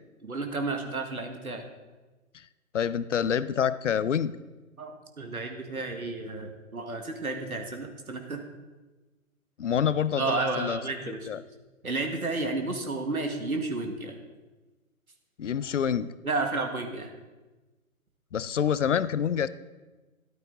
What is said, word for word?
بقول لك كمل عشان تعرف اللعيب بتاعي. طيب انت اللعيب بتاعك وينج؟ اللعيب بتاعي آه، نسيت اللعيب بتاعي، استنى استنى كده. ما انا برضه اه هطلع ايوه اسئله. ماشي ماشي. اللعيب بتاعي يعني بص هو ماشي يمشي وينج يعني، يمشي وينج، يعرف يلعب وينج يعني. بس هو زمان كان وينج